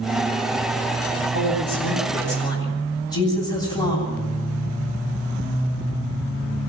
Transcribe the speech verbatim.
All this milk is fine. Jesus has flown.